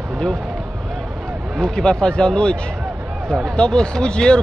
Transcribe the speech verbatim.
Entendeu? No que vai fazer à noite. Certo. Então você, o dinheiro